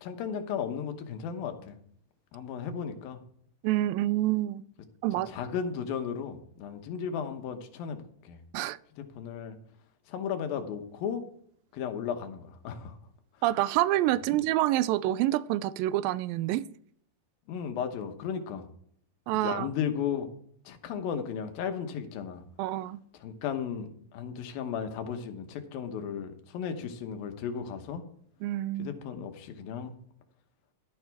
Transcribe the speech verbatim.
잠깐 잠깐 없는 것도 괜찮은 것 같아. 한번 해보니까. 음, 음. 아, 진짜 맞아. 작은 도전으로 나는 찜질방 한번 추천해 볼게. 휴대폰을 사물함에다 놓고 그냥 올라가는 거야. 아, 나 하물며 찜질방에서도 핸드폰 다 들고 다니는데. 응, 맞아. 그러니까 이제 아, 안 들고 책 한 권은 그냥 짧은 책 있잖아. 어. 잠깐 한두 시간 만에 다 볼 수 있는 책 정도를 손에 쥘 수 있는 걸 들고 가서 음. 휴대폰 없이 그냥